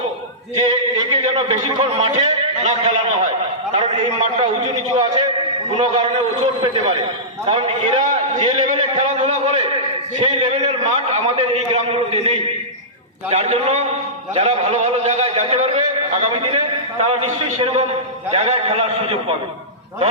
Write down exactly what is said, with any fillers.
যে একে যেন বেশিক্ষণ মাঠে না খেলানো হয়, কারণ এই মাঠটা উঁচু নিচু আছে, কোনো কারণে চোট পেতে পারে। কারণ এরা যে লেভেলে খেলাধুলা করে সেই লেভেলের মাঠ আমাদের এই গ্রামগুলোতে নেই, যার জন্য যারা ভালো ভালো জায়গায় যেতে পারবে আগামী দিনে তারা নিশ্চয়ই সেরকম জায়গায় খেলার সুযোগ পাবে।